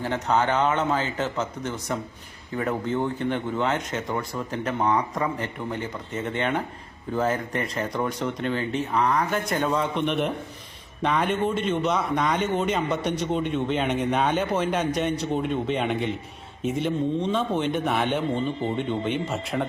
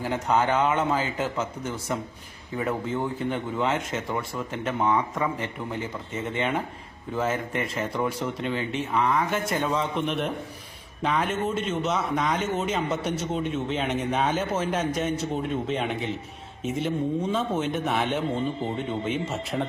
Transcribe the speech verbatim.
അങ്ങനെ ധാരാളമായിട്ട് പത്ത് ദിവസം ഇവിടെ ഉപയോഗിക്കുന്ന ഗുരുവായൂർ ക്ഷേത്രോത്സവത്തിൻ്റെ മാത്രം ഏറ്റവും വലിയ പ്രത്യേകതയാണ്. ഗുരുവായൂരത്തെ ക്ഷേത്രോത്സവത്തിന് വേണ്ടി ആകെ ചെലവാക്കുന്നത് നാല് കോടി രൂപ നാല് കോടി അമ്പത്തഞ്ച് കോടി രൂപയാണെങ്കിൽ നാല് പോയിന്റ് അഞ്ച് അഞ്ച് കോടി രൂപയാണെങ്കിൽ ഇതിൽ മൂന്ന് പോയിന്റ് നാല് മൂന്ന് കോടി രൂപയും ഭക്ഷണ